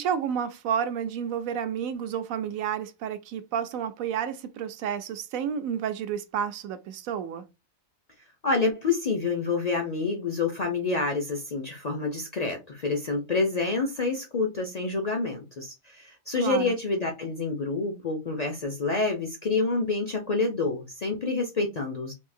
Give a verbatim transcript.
Existe alguma forma de envolver amigos ou familiares para que possam apoiar esse processo sem invadir o espaço da pessoa? Olha, é possível envolver amigos ou familiares assim de forma discreta, oferecendo presença e escuta sem julgamentos. Sugerir Claro. atividades em grupo ou conversas leves cria um ambiente acolhedor, sempre respeitando os